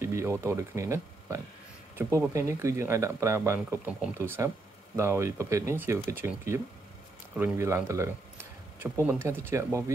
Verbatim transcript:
pê bê ô tô được này nữa bạn chụp bộ phim này cứ dương ai đã pra bàn cột tổng hồng từ sáp đòi bộ phim này chiều cái trường kiếm rồi vì làm từ lượng chụp bộ mình theo thì chuyện bao